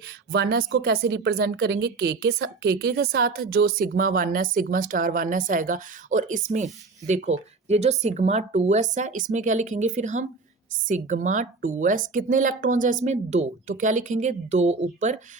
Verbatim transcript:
One S को कैसे represent करेंगे, के के के के के साथ जो sigma one S sigma star one S आएगा। और इसमें देखो ये जो सिग्मा टू एस है इसमें क्या लिखेंगे फिर हम सिग्मा टू एस, कितने इलेक्ट्रॉन्स है इसमें, दो, तो क्या लिखेंगे दो ऊपर